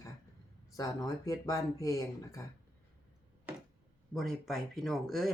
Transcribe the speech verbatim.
ค่ะสาวน้อยเพชรบ้านเพลงนะคะบ่ได้ไปพี่น้องเอ้ย